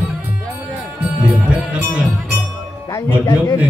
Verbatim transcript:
เหรียญเพชรน้ำเงินหมดยกหนึ่ง